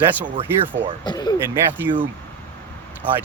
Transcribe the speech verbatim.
That's what we're here for. In Matthew